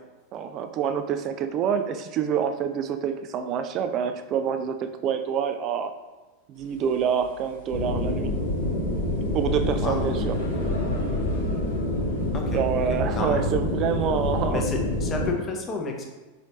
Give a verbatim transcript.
Alors, pour un hôtel cinq étoiles, et si tu veux en fait des hôtels qui sont moins chers, ben, tu peux avoir des hôtels trois étoiles à dix dollars, quinze dollars la nuit. Pour deux personnes, bien sûr. Ok, Donc, ok. euh, Ah ouais, ouais. c'est vraiment. Mais c'est c'est à peu près ça au Mexique.